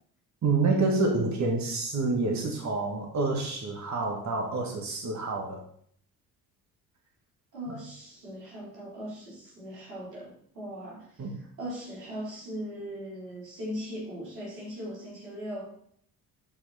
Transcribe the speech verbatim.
嗯，那个是五天四夜，是从二十号到二十四号的。二十号到二十四号的话，嗯，二十号是星期五，所以星期五、星期六